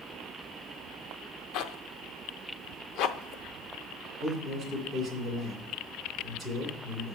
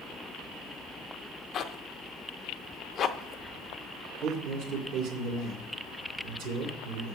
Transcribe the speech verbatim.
Who wants to place in the line until